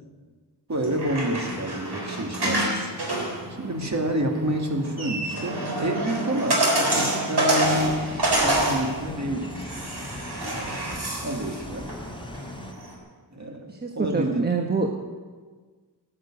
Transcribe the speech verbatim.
Bu eve bomba işlerdi, bir şey işlerdi. Şimdi bir şeyler yapmaya çalışıyorum işte. Ev büyük ama bir şey soracağım. Yani bu